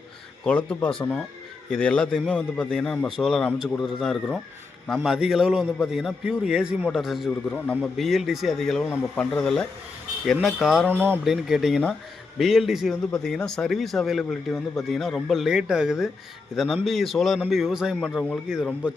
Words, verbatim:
குளத்து பாசனம் இது எல்லாத்தையுமே வந்து பார்த்திங்கன்னா நம்ம சோலார் அமைச்சு கொடுத்துட்டு தான் இருக்கிறோம். நம்ம அதிக அளவில் வந்து பார்த்திங்கன்னா பியூர் ஏசி மோட்டார் செஞ்சு கொடுக்குறோம். நம்ம பிஎல்டிசி அதிக அளவில் நம்ம பண்ணுறதில்ல. என்ன காரணம் அப்படின்னு கேட்டிங்கன்னா, பிஎல்டிசி வந்து பார்த்திங்கன்னா சர்வீஸ் அவைலபிலிட்டி வந்து பார்த்திங்கன்னா ரொம்ப லேட் ஆகுது. இதை நம்பி சோலார் நம்பி விவசாயம் பண்ணுறவங்களுக்கு இது ரொம்ப